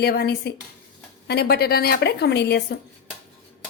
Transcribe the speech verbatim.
લેવાની છે અને બટેટાને આપણે ખમણી લેશું.